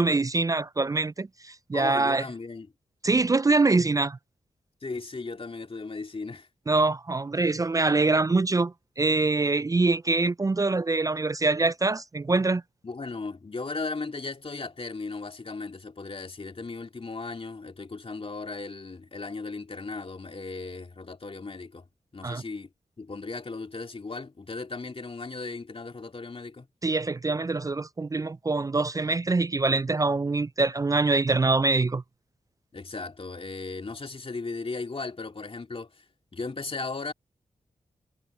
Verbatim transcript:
medicina actualmente. Oh, yo Ya, también. sí, tú estudias medicina. Sí, sí, yo también estudio medicina. No, hombre, eso me alegra mucho. Eh, ¿y en qué punto de la, de la universidad ya estás? ¿Te encuentras? Bueno, yo verdaderamente ya estoy a término, básicamente se podría decir. Este es mi último año, estoy cursando ahora el, el año del internado eh, rotatorio médico. No sé Ah, si supondría que lo de ustedes igual. ¿Ustedes también tienen un año de internado rotatorio médico? sí, efectivamente, nosotros cumplimos con dos semestres equivalentes a un, inter- a un año de internado médico. Exacto. Eh, no sé si se dividiría igual, pero por ejemplo, yo empecé ahora.